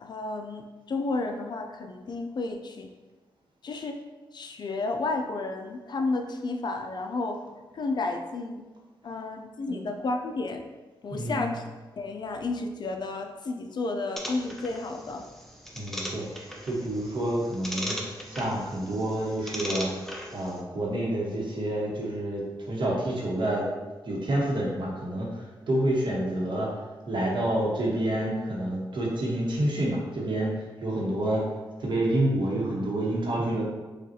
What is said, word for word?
嗯，中国人的话肯定会去，就是学外国人他们的踢法，然后更改进，嗯、自己的观点，不像之嗯前一样一直觉得自己做的就是最好的。嗯，对，就比如说可能像很多就是呃国内的这些就是从小踢球的有天赋的人嘛，可能都会选择来到这边，可能多进行青训嘛。这边有很多，特别英国有很多英超俱乐